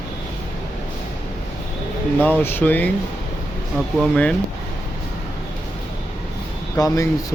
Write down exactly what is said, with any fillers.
Now showing Aquaman coming soon.